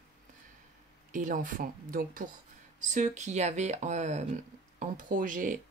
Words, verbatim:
et l'enfant. Donc pour ceux qui avaient euh, en projet